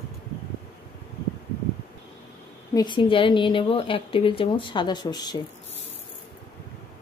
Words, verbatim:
mixing জারে নিয়ে নেব এক টেবিল চামচ সাদা সর্ষে,